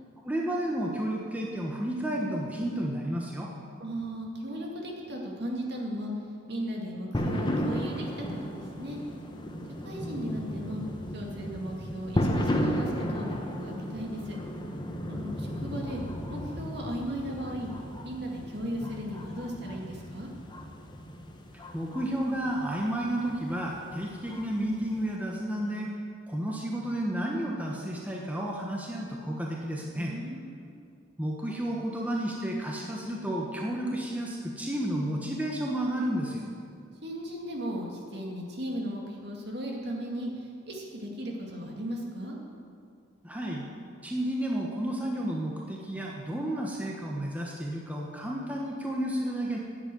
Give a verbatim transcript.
これまでの協力経験を振り返るのもヒントになりますよ。ああ、協力できたと感じたのは、みんなで目標を共有できたからですね。社会人になっても共通の目標を意識して話して協力を受けたいです。あの職場で目標が曖昧な場合、みんなで共有するにはどうしたらいいですか？目標が曖昧な時は、定期的なミーティングや雑談でこの仕事で何を達成したいかを話し合うと効果的ですね。目標を言葉にして可視化すると協力しやすく、チームのモチベーションも上がるんですよ。新人でも自然にチームの目標を揃えるために意識できることはありますか？はい。新人でもこの作業の目的やどんな成果を目指しているかを簡単に共有するだけ、